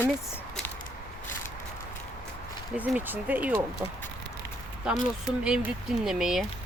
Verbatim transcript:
Bizim için de iyi oldu. Damla su mevlüt dinlemeyi,